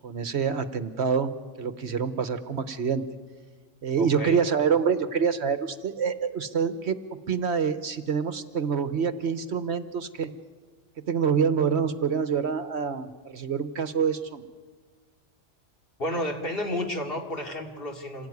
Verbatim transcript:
con ese atentado que lo quisieron pasar como accidente. Eh, okay. Y yo quería saber, hombre, yo quería saber, usted, eh, usted qué opina de si tenemos tecnología, qué instrumentos, qué, qué tecnologías modernas nos podrían ayudar a, a resolver un caso de esos, hombre. Bueno, depende mucho, ¿no? Por ejemplo, si nos